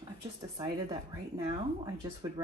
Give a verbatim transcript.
I've just decided that right now I just would